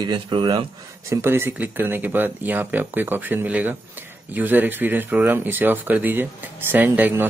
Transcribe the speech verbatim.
Experience programme. Simple इसे click करने के बाद यहाँ पे आपको एक ऑप्शन मिलेगा यूजर एक्सपीरियंस प्रोग्राम, इसे ऑफ कर दीजिए। Send diagnostic